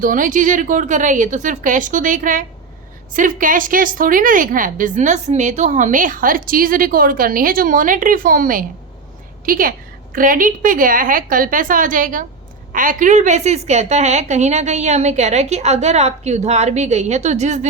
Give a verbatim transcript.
दोनों ही चीज़ें रिकॉर्ड कर रहा है। ये तो सिर्फ कैश को देख रहा है, सिर्फ कैश कैश थोड़ी ना देखना है। बिजनेस में तो हमें हर चीज़ रिकॉर्ड करनी है जो मॉनेटरी फॉर्म में है, ठीक है। क्रेडिट पे गया है, कल पैसा आ जाएगा। एक्रूअल बेसिस कहता है, कहीं ना कहीं ये हमें कह रहा है कि अगर आपकी उधार भी गई है तो जिस दिन